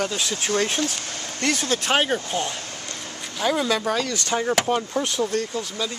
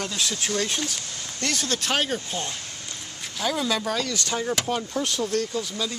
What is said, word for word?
other situations. These are the Tiger Paw. I remember I used Tiger Paw in personal vehicles many